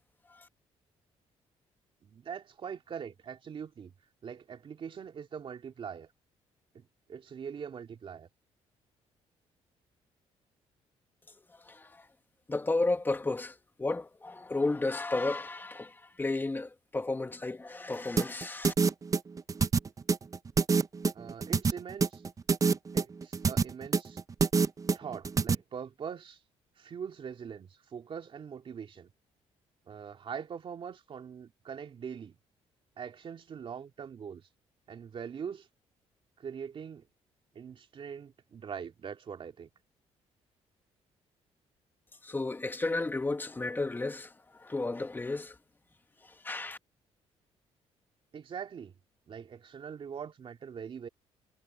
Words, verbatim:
That's quite correct. Absolutely. Like application is the multiplier. It, it's really a multiplier. The power of purpose. What role does power play in performance, high performance? Uh, it's immense. It's a immense thought. Like purpose fuels resilience, focus, and motivation. Uh, high performers con- connect daily actions to long-term goals and values, creating instant drive. That's what I think. So external rewards matter less to all the players. Exactly. Like external rewards matter very, very.